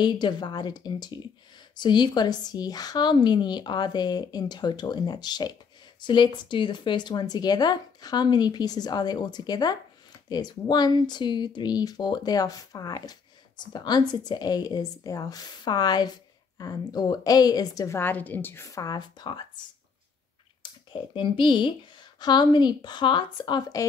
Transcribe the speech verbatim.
divided into. So you've got to see how many are there in total in that shape. So let's do the first one together. How many pieces are there all together? There's one, two, three, four. There are five. So the answer to A is there are five, um, or A is divided into five parts. Okay, then B, how many parts of A